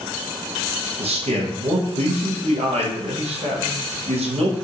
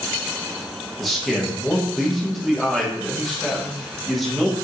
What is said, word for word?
The skin. One pleasing to the eye of any statin is no